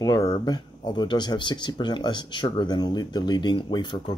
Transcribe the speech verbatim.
blurb, although it does have sixty percent less sugar than the leading wafer cookie.